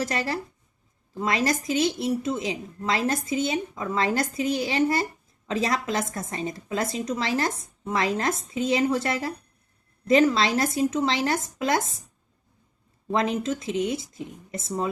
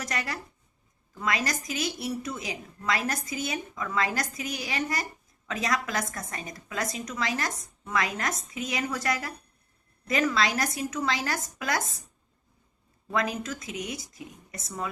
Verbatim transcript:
हो जाएगा, तो minus three into N, minus three N और माइनस थ्री एन है और यहाँ प्लस का साइन है तो plus into minus minus three N हो जाएगा। Then minus into minus plus one into three is three, small